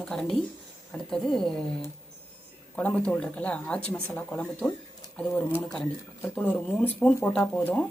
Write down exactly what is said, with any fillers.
கரண்டி. அடுத்தது குழம்புத்தூள் இருக்குல்ல, ஆச்சி மசாலா குழம்புத்தூள், அது ஒரு மூணு கரண்டி. வத்தல் தூள் ஒரு மூணு ஸ்பூன் போட்டால் போதும்.